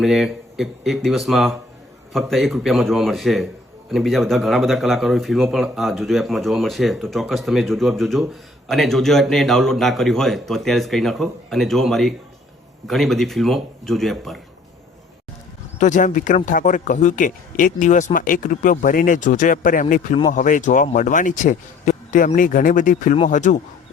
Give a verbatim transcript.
એક એક દિવસમાં ફક્ત એક રૂપિયામાં જોવા મળશે અને બીજા બધા ઘણા બધા કલાકારોની ફિલ્મો પણ આ જોજો એપમાં જોવા મળશે. તો ચોક્કસ તમે જોજો એપ જોજો અને જોજો એપને ડાઉનલોડ ના કર્યું હોય તો અત્યારે જ કરી નાખો અને જો મારી ઘણી બધી ફિલ્મો જોજો એપ પર. તો જેમ વિક્રમ ઠાકોરે કહ્યું કે એક દિવસમાં એક રૂપિયો ભરીને જોજો એપ પર એમની ફિલ્મો હવે જોવા મળવાની છે, તો એમની ઘણી બધી ફિલ્મો હજુ